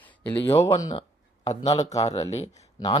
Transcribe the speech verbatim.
ಇಲ್ಲಿ ಯೋವನ್ ಹದಿನಾಲ್ಕು ಆರರಲ್ಲಿ ನಾನು